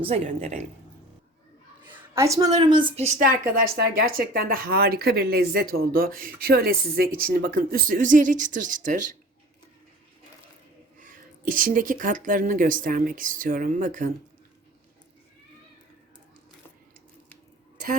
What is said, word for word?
gönderelim. Açmalarımız pişti arkadaşlar. Gerçekten de harika bir lezzet oldu. Şöyle size içini bakın. Üstü üzeri çıtır çıtır. İçindeki katlarını göstermek istiyorum. Bakın.